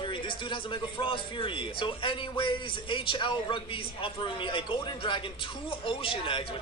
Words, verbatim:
This dude has a Mega Frost Fury. So anyways, H L Rugby's offering me a Golden Dragon, two Ocean Eggs with